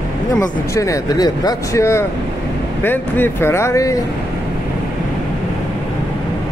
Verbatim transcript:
Няма значение дали е Dacia, Bentley, Ferrari.